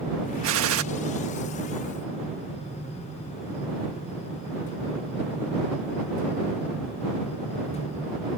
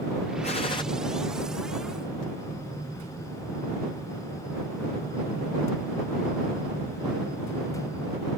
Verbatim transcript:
(no speech)